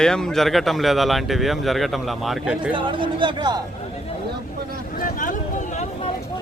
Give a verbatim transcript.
ఏం జరగటం లేదు, అలాంటివి ఏం జరగటంలా మార్కెట్.